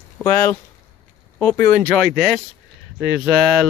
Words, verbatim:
Well, hope you enjoyed this. There's uh,